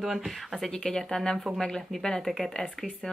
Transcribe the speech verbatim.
Az egyik egyáltalán nem fog meglepni benneteket, ez Christian